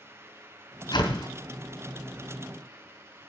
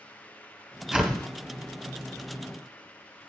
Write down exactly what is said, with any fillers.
(no speech)